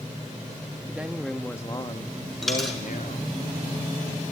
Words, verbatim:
The dining room was long, rolling here.